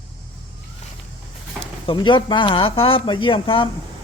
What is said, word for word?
สมยศมาหาครับมาเยี่ยมครับ